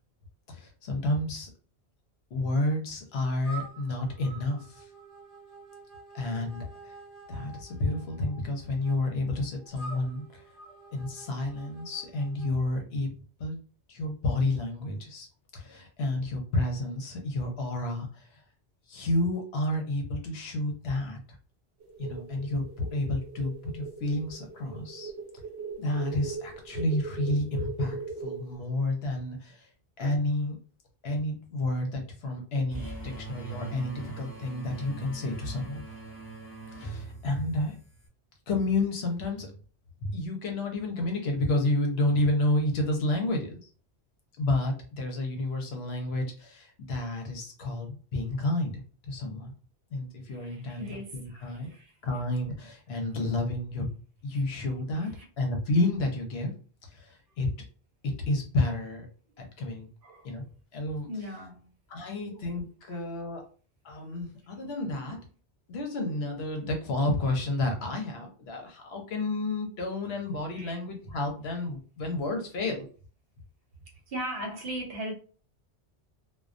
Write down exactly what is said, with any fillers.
Sometimes words are not enough, and that is a beautiful thing, because when you are able to sit someone in silence and you're able, your body languages and your presence, your aura, you are able to show that, you know, and you're able to put your feelings across. That is actually really impactful, more than any any word that from any dictionary or any difficult thing that you can say to someone. And uh, commune sometimes you cannot even communicate because you don't even know each other's languages, but there's a universal language that is called being kind to someone. And if you're intent of Yes. being kind kind and loving, you you show that, and the feeling that you give, it it is better at coming, you know. And Yeah. I think, uh, um, other than that, there's another like follow-up question that I have: that how can tone and body language help them when words fail? Yeah, actually, it helps